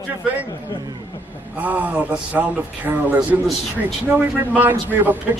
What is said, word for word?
do you think? Ah, the sound of carolers in the street. You know, it reminds me of a picture.